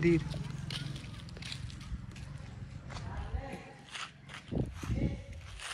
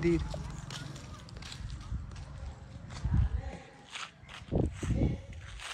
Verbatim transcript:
मंदिर